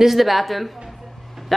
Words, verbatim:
This is the bathroom.